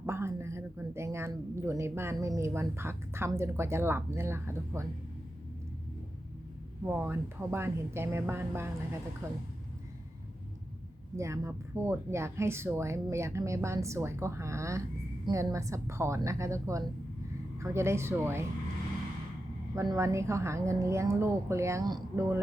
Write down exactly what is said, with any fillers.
บ้านนะคะทุกคนแต่งานอยู่ในบ้านไม่มีวันพักทำจนกว่าจะหลับนี่แหละค่ะทุกคนวอนพ่อบ้านเห็นใจแม่บ้านบ้างนะคะทุกคนอย่ามาพูดอยากให้สวยอยากให้แม่บ้านสวยก็หาเงินมาซัพพอร์ตนะคะทุกคนเขาจะได้สวยวันวันนี้เขาหาเงินเลี้ยงลูกเลี้ยงดู